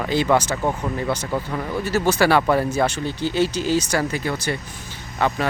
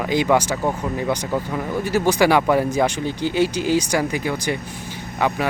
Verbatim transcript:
এই বাসটা কখন এই বাসটা কখন যদি বুঝতে না পারেন যে আসলে কি এইটি এই স্ট্যান্ড থেকে হচ্ছে আপনার